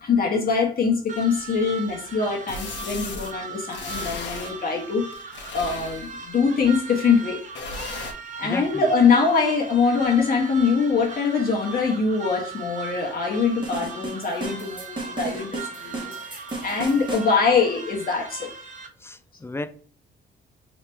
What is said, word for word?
And that is why things becomes little messier at times when you don't understand and when you try to uh, do things different way. Yeah. And uh, now I want to understand from you what kind of a genre you watch more. Are you into cartoons? Are you into movies? Are you into series? And why is that so? So when